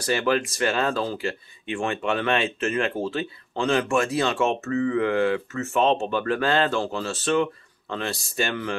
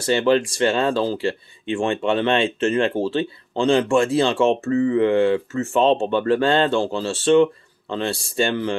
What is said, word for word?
symboles différents, donc ils vont être probablement être tenus à côté. On a un body encore plus, euh, plus fort probablement, donc on a ça. On a un système